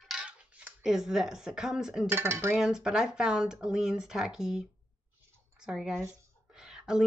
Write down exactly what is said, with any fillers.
is this. It comes in different brands, but I found Aleene's Tacky, sorry guys,